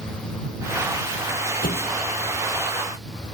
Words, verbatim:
(no speech)